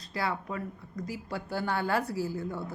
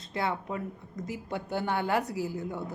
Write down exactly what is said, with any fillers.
त्या आपण अगदी पतनालाच गेलेलो आहोत.